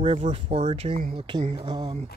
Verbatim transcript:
river foraging, looking um,